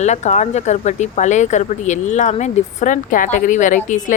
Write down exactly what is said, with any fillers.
நல்லா காஞ்ச கருப்பட்டி, பழைய கருப்பட்டி எல்லாமே டிஃப்ரெண்ட் கேட்டகரி வெரைட்டிஸில்